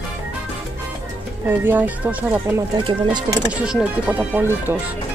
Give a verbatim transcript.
Παιδιά, έχει τόσα ωραία πραγματάκια, δεν μας κοβεταστήσουν τίποτα απολύτως.